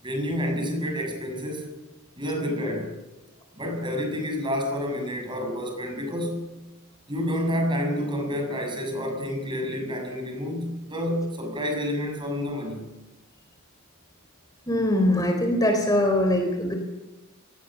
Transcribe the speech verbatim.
When you anticipate expenses, you are prepared. But everything is last for a minute or overspent because you don't have time to compare prices or think clearly. Planning removes the surprise elements from the money. Hmm, I think that's a like